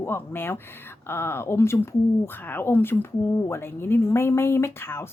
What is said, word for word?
ออกแนวเอ่ออมชมพูขาวอมชมพูอะไรอย่างงี้นิดนึงไม่ไม่ไม่ขาว